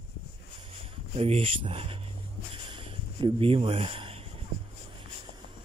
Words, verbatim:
вечно любимая.